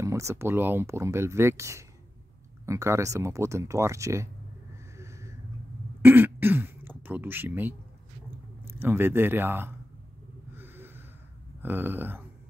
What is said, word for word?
De mult să pot lua un porumbel vechi în care să mă pot întoarce cu produsii mei în vederea uh,